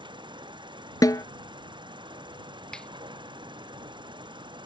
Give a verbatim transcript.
(no speech)